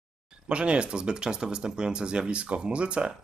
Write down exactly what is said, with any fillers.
Może nie jest to zbyt często występujące zjawisko w muzyce,